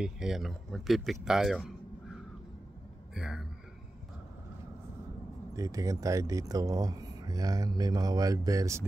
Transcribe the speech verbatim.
Ayan o, magpipik tayo. Ayan. Titingin tayo dito. Ayan, may mga wild berries dito.